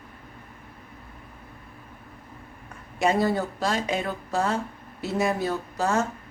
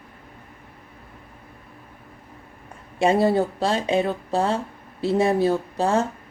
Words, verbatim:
양현이 오빠, 엘 오빠, 미나미 오빠,